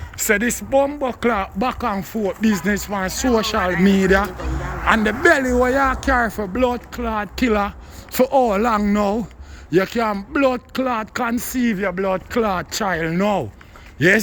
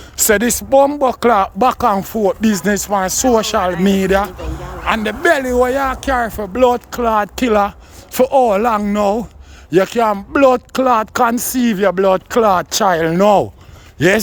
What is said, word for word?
So this bumbo clock back and forth business on social media and the belly where you carry for blood clot killer for all long now. You can blood clot conceive your blood clot child now. Yes.